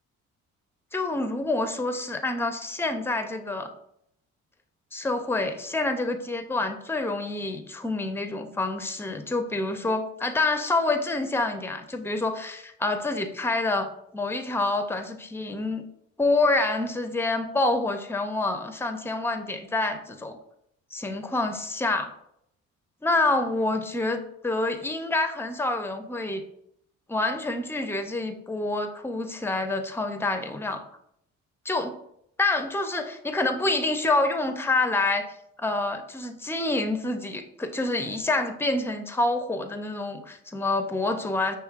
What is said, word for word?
就如果说是按照现在这个社会，现在这个阶段最容易出名的一种方式，就比如说，啊、当然稍微正向一点啊，就比如说，呃，自己拍的某一条短视频，忽然之间爆火全网，上千万点赞这种情况下。那我觉得应该很少有人会完全拒绝这一波突如其来的超级大流量。就但就是你可能不一定需要用它来呃，就是经营自己，可就是一下子变成超火的那种什么博主啊，